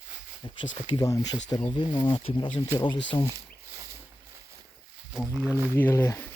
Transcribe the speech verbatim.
jak przeskakiwałem przez te rowy. No a tym razem te rowy są o wiele, wiele